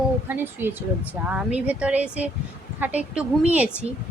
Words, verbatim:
ও ওখানে শুয়েছিল, যা আমি ভেতরে এসে খাটে একটু ঘুমিয়েছি।